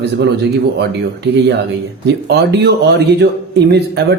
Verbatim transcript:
Visible हो जाएगी वो ऑडियो, ठीक है, ये आ गई है जी ऑडियो। और ये जो इमेज एवर